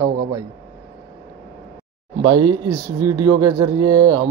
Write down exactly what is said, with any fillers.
होगा भाई। भाई इस वीडियो के ज़रिए हम